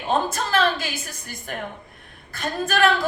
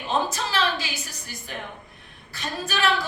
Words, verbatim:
엄청난 게 있을 수 있어요. 간절한